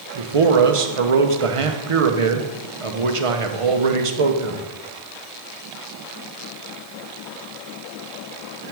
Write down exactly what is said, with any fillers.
Before us arose the half pyramid, of which I have already spoken.